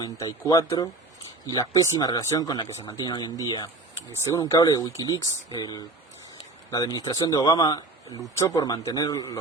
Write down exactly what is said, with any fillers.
noventa y cuatro y la pésima relación con la que se mantiene hoy en día. Eh, según un cable de Wikileaks, el, la administración de Obama luchó por mantener los